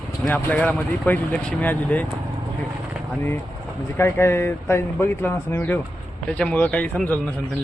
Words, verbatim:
आणि आपल्या घरामध्ये पहिली लक्ष्मी आलेली आहे. आणि म्हणजे काय काय ताईंनी बघितलं नसेल व्हिडिओ, त्याच्यामुळं काही समजलं नसेल त्यांना.